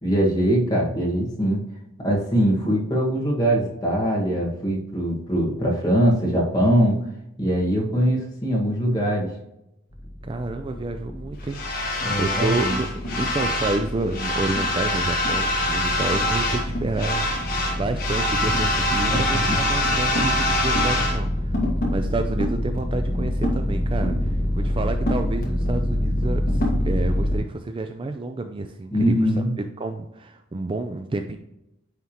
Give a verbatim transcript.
Viajei, cara, viajei sim. Assim, fui para alguns lugares, Itália, fui para França, Japão, e aí eu conheço sim alguns lugares. Caramba, viajou muito, hein? Eu sou. Exatamente. Então, os países orientais, no Japão, e tal, eu vou ter que esperar bastante tempo conseguir pra continuar dando esse tipo de prioridade, não. Mas os Estados Unidos eu tenho vontade de conhecer também, cara. Vou te falar que talvez nos Estados Unidos eu, é, eu gostaria que fosse viagem mais longa minha, assim. Queria ir para os Estados Uhum. Unidos ficar um, um bom um tempo